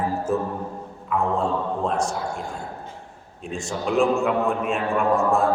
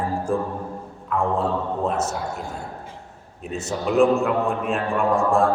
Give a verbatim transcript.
antum awal puasa kita. Jadi sebelum kemudian Ramadan